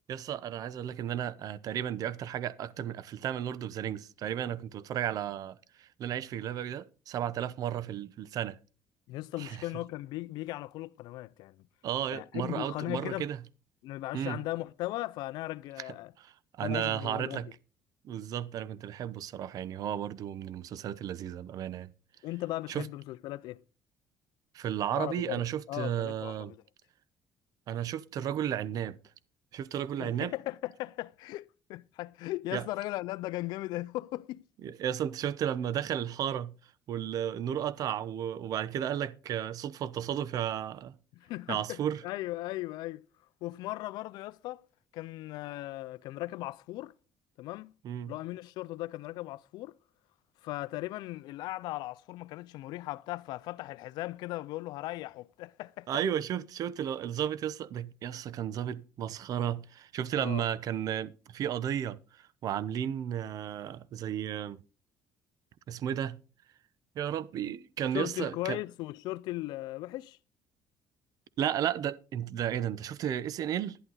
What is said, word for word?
يس انا عايز اقول لك ان انا آه، تقريبا دي اكتر حاجه، اكتر من قفلتها من لورد اوف ذا رينجز. تقريبا انا كنت بتفرج على اللي انا عايش في جلباب ابي ده سبعة آلاف مره في ال- في السنه. يا اسطى المشكله ان هو كان بي- بيجي على كل القنوات يعني. اه آه، مره اي اوت قناه مره كده ب- كده. ما بيبقاش امم عندها محتوى فنعرج آه، ننزل انا جلابيه هعرض ابيض. لك. بالظبط انا كنت بحبه الصراحه، يعني هو برضو من المسلسلات اللذيذه بامانه يعني. انت بقى بتحب شفت مسلسلات ايه؟ في عربي العربي انا برضه، شفت اه خليك في العربي آه، ده. انا شفت الرجل العناب. شفت الرجل العناب. يا اسطى يا الراجل العناد ده كان جامد قوي. يا اصلا انت شفت لما دخل الحاره والنور قطع و- وبعد كده قال لك آه، صدفه تصادف يا يا عصفور. ايوه ايوه ايوه. وفي مره برضه يا اسطى كان آه، كان راكب عصفور. تمام. لو امين الشرطه ده كان راكب عصفور، فتقريبا القعده على العصفور ما كانتش مريحه بتاع، ففتح الحزام كده وبيقول له هريح وبتاع. ايوه شفت شفت ال- الضابط يس ده يس كان ضابط مسخره. شفت اه لما كان في قضيه وعاملين آه، زي آه، اسمه ايه ده؟ يا ربي كان الشرطي يس كان. الكويس والشرطي الوحش. لا لا ده انت ده ايه ده؟ انت شفت اس ان ال؟